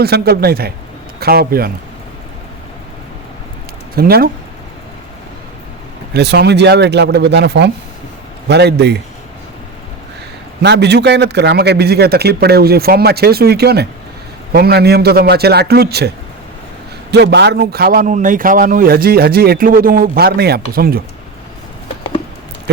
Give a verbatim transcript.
સંકલ્પ નહીં થાય ખાવા પીવાનો. સમજાણું? એટલે સ્વામીજી આવે એટલે આપણે બધાને ફોર્મ ભરાઈ જ દઈએ. ના બીજું કાંઈ નથી કરે, આમાં કાંઈ બીજી કાંઈ તકલીફ પડે એવું છે ફોર્મમાં છે શું એ કહો ને. ફોર્મના નિયમ તો તમે વાંચેલા આટલું જ છે. જો બહારનું ખાવાનું નહીં ખાવાનું હજી હજી એટલું બધું હું ભાર નહીં આપું, સમજો.